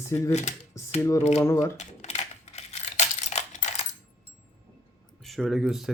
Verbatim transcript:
silver silver olanı var. Şöyle göstereyim.